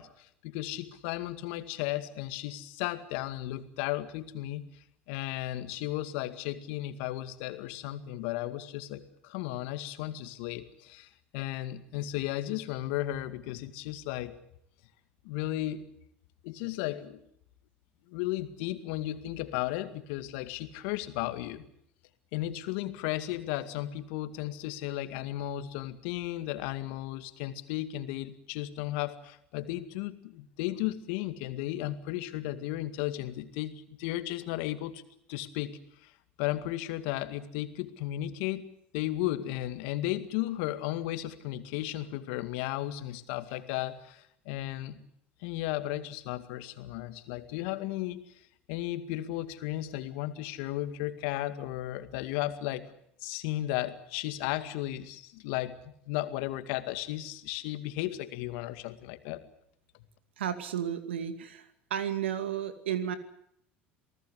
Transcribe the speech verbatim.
because she climbed onto my chest and she sat down and looked directly to me, and she was like checking if I was dead or something, but I was just like, come on, I just want to sleep. And and so yeah, I just remember her because it's just like really, it's just like really deep when you think about it, because like she cares about you. And it's really impressive that some people tends to say like animals don't think, that animals can speak and they just don't have, but they do, they do think, and they, I'm pretty sure that they're intelligent. They they're just not able to, to speak, but I'm pretty sure that if they could communicate, they would. And and they do her own ways of communications with her meows and stuff like that. And and yeah, but I just love her so much. Like, do you have any any beautiful experience that you want to share with your cat, or that you have like seen that she's actually s- like not whatever cat, that she's she behaves like a human or something like that? Absolutely. I know in my